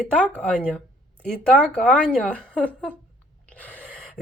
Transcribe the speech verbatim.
І так, Аня, і так, Аня.